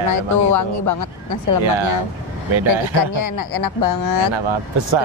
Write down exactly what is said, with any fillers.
Karena itu wangi itu. banget nasi lemaknya. Ya, beda. Dan ikannya enak-enak banget. Enak banget, besar.